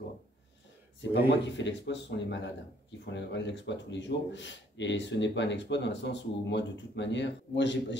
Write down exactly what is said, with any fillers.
C'est oui. pas moi qui fais l'exploit, ce sont les malades qui font l'exploit tous les jours. Et ce n'est pas un exploit dans le sens où moi, de toute manière, moi, j'ai